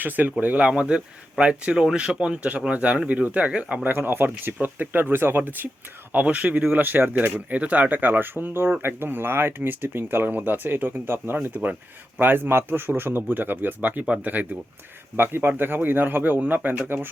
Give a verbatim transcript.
Sell করে, এগুলো আমাদের প্রাইস ছিল উনিশশো পঞ্চাশ, আপনারা জানেন ভিডিওতে আগে। আমরা এখন অফার দিচ্ছি, প্রত্যেকটা ড্রেসে অফার দিচ্ছি, অবশ্যই ভিডিওগুলো শেয়ার দিয়ে রাখবেন। এটা হচ্ছে আরেকটা কালার, সুন্দর একদম লাইট মিষ্টি পিঙ্ক কালারের মধ্যে আছে, এটাও কিন্তু আপনারা নিতে পারেন। প্রাইস মাত্র ষোলোশো নব্বই টাকা পিস। বাকি পার্ট দেখাই দেবো, বাকি পার্ট দেখাবো। ইনার হবে, ওড়না, প্যান্টের কাপড়